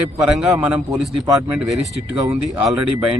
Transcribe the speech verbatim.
పరంగా మనం police department very strict గా ఉంది. Already bind